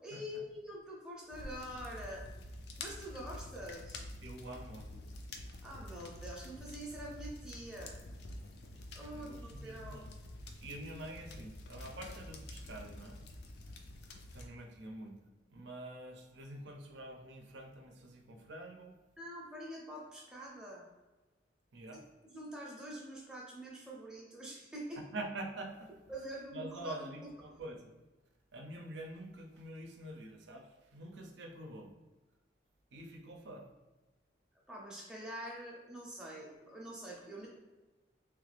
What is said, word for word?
Ih, o que tu foste agora? Mas tu gostas? Eu amo. Ah, meu Deus, não fazia isso, era a minha tia. Oh, meu Deus. E a minha mãe é assim, a parte era de pescado, não é? A minha mãe tinha muito. Mas de vez em quando sobrava comigo frango, também se fazia com frango. Não, farinha de pau de pescada. Yeah. Juntar os dois dos meus pratos menos favoritos. Mas olha, digo-te uma coisa. A minha mulher nunca comeu isso na vida, sabes? Nunca sequer provou. E ficou fã. Pá, mas se calhar, não sei. Eu não sei, porque eu